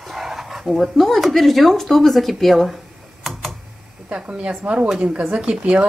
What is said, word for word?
Вот. Ну, а теперь ждем, чтобы закипело. Итак, у меня смородинка закипела.